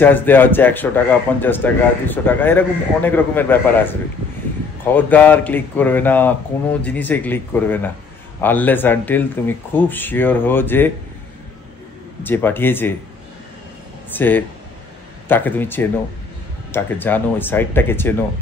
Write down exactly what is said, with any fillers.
Charge দেওয়া হচ্ছে একশো টাকা, পঞ্চাশ টাকা, দুশো টাকা, এরকম অনেক রকমের ব্যাপার আসবে। খবরদার ক্লিক করবে না, কোনো জিনিসে ক্লিক করবে না আনলেস আনটিল তুমি খুব শিওর হো যে যে পাঠিয়েছে সে তাকে তুমি চেনো, তাকে জানো, ওই সাইটটাকে চেনো।